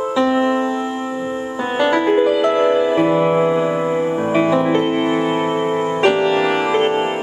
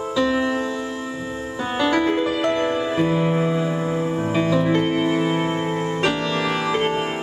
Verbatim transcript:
(no speech)